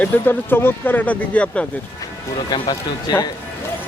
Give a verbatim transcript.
এটা তো চমৎকার একটা দিকে আপনাদের পুরো ক্যাম্পাসটা হচ্ছে